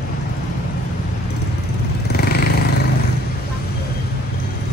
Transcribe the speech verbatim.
(no speech)